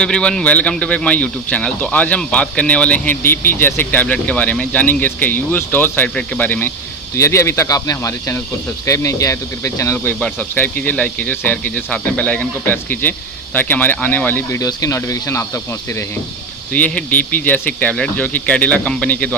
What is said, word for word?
Everyone welcome to back my YouTube channel. तो आज हम बात करने वाले हैं डीपी जैसे टैबलेट के बारे में, जानेंगे इसके यूज डोज साइड इफेक्ट के बारे में। तो यदि अभी तक आपने हमारे चैनल को सब्सक्राइब नहीं किया है तो कृपया चैनल को एक बार सब्सक्राइब कीजिए, लाइक कीजिए, शेयर कीजिए, साथ में बेल आइकन को प्रेस कीजिए ताकि हमारे आने वाली वीडियोज़ की नोटिफिकेशन आप तक पहुँचती रहे। तो ये है डीपी जैसे टैबलेट जो कि कैडिला कंपनी के द्वारा